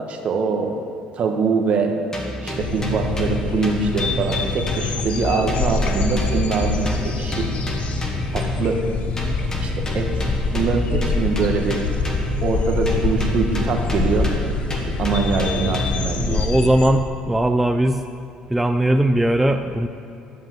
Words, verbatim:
İşte o tavuğu ve işte ufakları, kuru yemişleri falan tek kaşıkta bir ağzın altında senin ağzına ekşi, tatlı, işte et. Bunların hepsinin böyle bir ortada buluştuğu bir tat geliyor. Aman yarabbim altından. O zaman vallahi biz planlayalım bir ara.